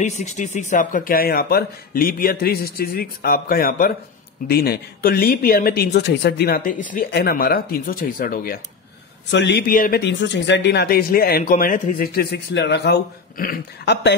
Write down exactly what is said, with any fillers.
Three sixty six आपका क्या है यहाँ पर leap year, three sixty six आपका यहाँ पर दिन है। तो लीप ईयर में तीन सौ छियासठ दिन आते हैं, इसलिए एन हमारा तीन सौ छियासठ हो गया। सो लीप ईयर में तीन सौ छियासठ दिन आते हैं, इसलिए एन को मैंने थ्री सिक्सटी सिक्स रखा हूं। अब